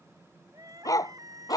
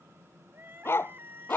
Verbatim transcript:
(no speech)